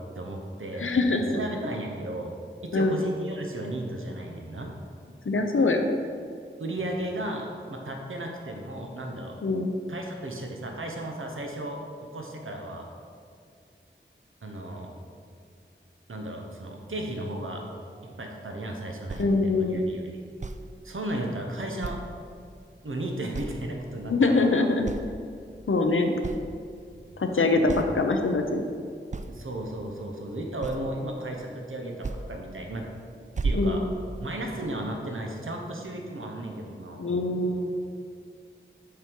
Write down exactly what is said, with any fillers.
って思って、調べたんやけど、一応個人事業主はニートじゃないねんな。そりゃそうよ。売り上げが、まあ、立ってなくても、なんだろう、うん、会社と一緒でさ、会社もさ、最初起こしてからは、あの、なんだろう、その経費の方がいっぱいかかるやん、最初の辺で売り上げより。そんなん言ったら会社もうニートやみたいなことになってる。もうね、立ち上げたばっかの人たち。そうそうそうそう。そういった俺も今会社立ち上げたばっかみたいな。っていうか、うん、マイナスにはなってないし、ちゃんと収益もあんねんけどな。うん